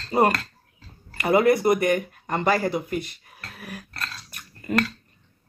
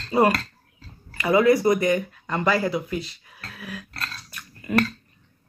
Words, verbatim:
No, I'll always go there and buy head of fish. Mm.